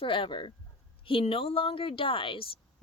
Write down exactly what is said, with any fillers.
forever. He no longer dies,